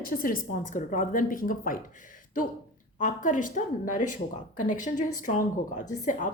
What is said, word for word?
अच्छे से रिस्पॉन्स करो rather than picking a fight, तो आपका रिश्ता नरिश होगा, कनेक्शन जो है स्ट्रांग होगा, जिससे आप